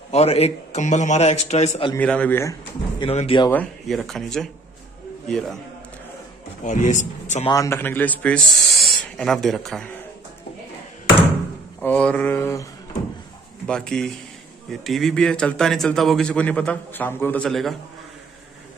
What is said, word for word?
और एक कंबल हमारा एक्स्ट्रा इस अलमीरा में भी है, इन्होंने दिया हुआ है, ये रखा नीचे, ये रहा। और ये सामान रखने के लिए स्पेस एनफ दे रखा है। और बाकी ये टीवी भी है, चलता नहीं चलता वो किसी को नहीं पता, शाम को पता चलेगा।